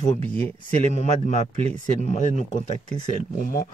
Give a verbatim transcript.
vos billets. C'est le moment de m'appeler, c'est le moment de nous contacter, c'est le moment